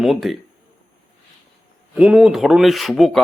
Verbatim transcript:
মধ্যে কোনো ধরনের শুভ কাজ